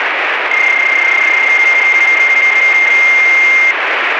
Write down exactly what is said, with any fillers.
(no speech)